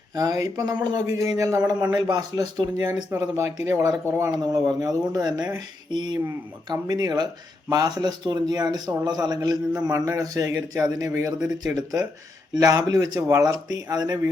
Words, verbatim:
ഇപ്പം നമ്മൾ നോക്കിക്കഴിഞ്ഞാൽ നമ്മുടെ മണ്ണിൽ ബാസിലസ് തുറിഞ്ചിയാനിസ് എന്ന് പറയുന്ന ബാക്ടീരിയ വളരെ കുറവാണെന്ന് നമ്മൾ പറഞ്ഞു. അതുകൊണ്ട് തന്നെ ഈ കമ്പനികൾ ബാസിലസ് തുറിഞ്ചിയാനിസ് ഉള്ള സ്ഥലങ്ങളിൽ നിന്ന് മണ്ണ് ശേഖരിച്ച് അതിനെ വേർതിരിച്ചെടുത്ത് ലാബിൽ വെച്ച് വളർത്തി അതിനെ